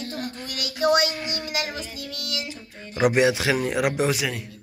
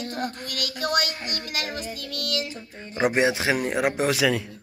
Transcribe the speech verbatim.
تبت إليك وإني من المسلمين. ربي أدخلني ربي أوزعني.